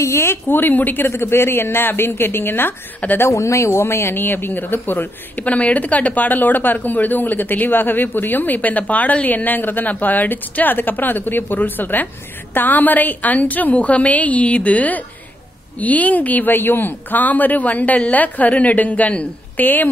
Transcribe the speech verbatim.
ஏ கூறி முடிக்கிறதுக்கு பேரு என்ன அப்படின்னு கேட்டீங்கன்னா அதான் உண்மை ஓமை அணி அப்படிங்கிறது பொருள். இப்ப நம்ம எடுத்துக்காட்டு பாடலோட பார்க்கும் பொழுது உங்களுக்கு தெளிவாகவே புரியும். இப்ப இந்த பாடல் என்னங்கறத நான் படிச்சுட்டு அதுக்கப்புறம் அதுக்குரிய பொருள் சொல்றேன். தாமரை அன்று முகமே ஈது ஈங்கிவையும் காமரு வண்டல்ல கருநெடுங்கன் தே